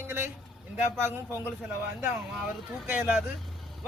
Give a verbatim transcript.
இந்த அப்பாவுக்கும் பொங்கல் செலவா வந்து அவன் அவர் தூக்க இயலாது